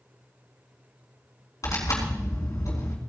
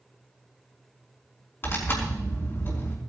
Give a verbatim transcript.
(no speech)